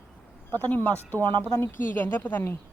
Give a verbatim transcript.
ਪਤਾ ਨਹੀਂ ਮਸਤੂਆਣਾ, ਪਤਾ ਨਹੀਂ ਕੀ ਕਹਿੰਦੇ, ਪਤਾ ਨਹੀਂ